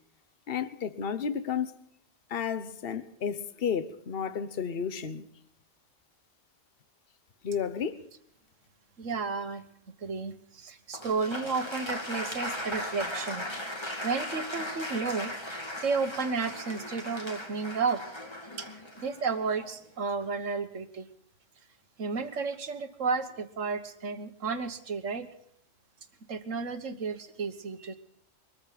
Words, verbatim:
And technology becomes as an escape, not a solution. Do you agree? Yeah, I agree. Scrolling often replaces reflection. When people feel low, they open apps instead of opening out. This avoids uh, vulnerability. Human connection requires efforts and honesty, right? Technology gives easy truth.